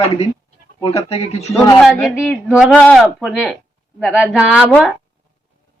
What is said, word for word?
একদিন কলকাতা থেকে কিছু জন যদি ধরো ফোনে যারা জানাবো